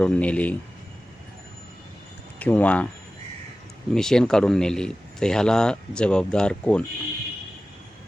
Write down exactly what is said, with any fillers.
काढून नेली किंवा मिशन काढून नेली तर ह्याला जबाबदार कोण?